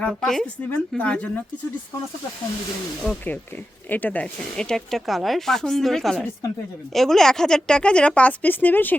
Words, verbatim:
পাঁচ পিস নেবেন তার জন্য কিছু ডিসকাউন্ট আছে প্লাস কম দিয়ে নেবেন ওকে ওকে এটা দেখেন এটা একটা কালার সুন্দর কালার ডিসকাউন্ট পেয়ে যাবেন এগুলো এক হাজার টাকা যারা পাঁচ পিস নেবেন